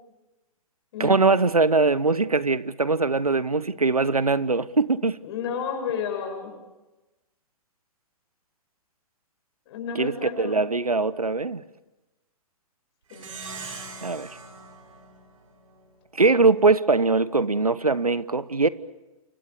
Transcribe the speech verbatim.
¿Cómo no vas a saber nada de música si estamos hablando de música y vas ganando? No, pero no me ¿Quieres que te la acuerdo. diga otra vez? A ver. ¿Qué grupo español combinó flamenco y